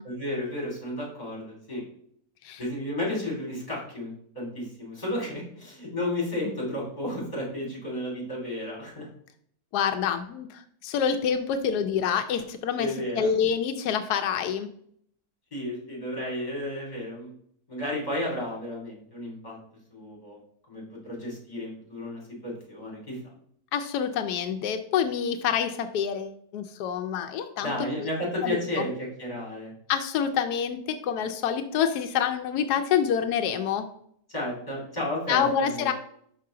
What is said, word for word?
È vero, è vero, sono d'accordo, sì. Ad esempio a me piacerebbe gli scacchi tantissimo, solo che non mi sento troppo strategico nella vita vera. Guarda, solo il tempo te lo dirà e secondo me È se ti vero. alleni ce la farai. Sì, sì, dovrei è è vero. Magari poi avrà veramente un impatto su come potrò gestire in futuro una situazione, chissà. Assolutamente. Poi mi farai sapere, insomma. Io intanto Dai, mi mi ha fatto piacere saluto. chiacchierare. Assolutamente, come al solito, se ci saranno novità ci aggiorneremo. Certo, ciao a Ciao, presto buona allora. sera.